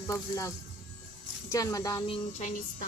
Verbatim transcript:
Vlog. Diyan madaming Chinese town.